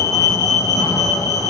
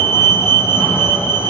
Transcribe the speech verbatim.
(no speech)